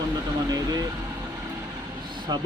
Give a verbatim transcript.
ఉండటం అనేది సభ